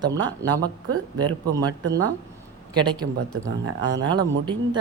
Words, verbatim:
நமக்கு வெறுப்பு மட்டும்தான் கிடைக்கும் பார்த்துக்கோங்க. அதனால் முடிந்த